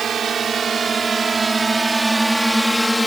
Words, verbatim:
(no speech)